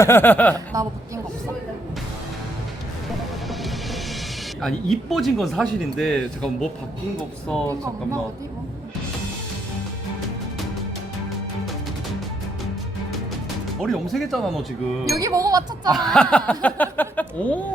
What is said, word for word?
나 뭐 바뀐 거 없어? 아니 이뻐진 건 사실인데 잠깐 뭐 바뀐 거 없어. 바뀐 거 잠깐만. 없나? 어디 뭐? 머리 염색했잖아 너 지금. 여기 보고 맞췄잖아. 오.